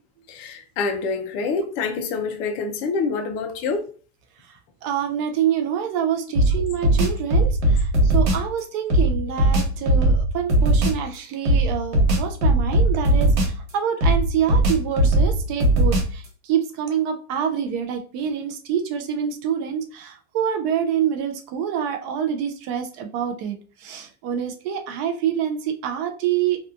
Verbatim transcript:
I'm doing great. Thank you so much for your consent. And what about you? Um, nothing, you know, as I was teaching my children, so I was thinking that uh, one question actually uh, crossed my mind that is about N C R T versus state board keeps coming up everywhere like parents, teachers, even students who are barely in middle school are already stressed about it. Honestly, I feel N C R T